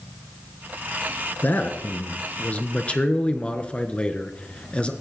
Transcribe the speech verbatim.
That was materially modified later as